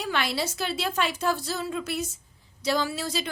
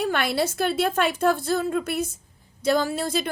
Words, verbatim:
Minus कर दिया five thousand rupees. जब हमने उसे